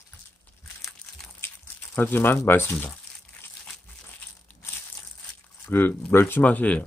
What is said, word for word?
하지만 맛있습니다. 그 멸치 맛이